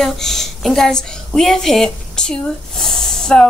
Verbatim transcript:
And guys, we have hit two thousand